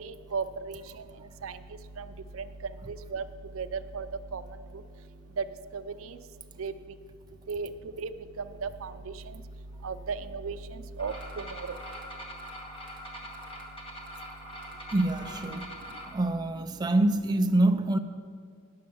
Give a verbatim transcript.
A cooperation and scientists from different countries work together for the common good. The discoveries they, bec- they today become the foundations of the innovations of tomorrow. Yeah, sure. Uh, science is not only